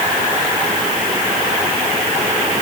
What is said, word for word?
(no speech)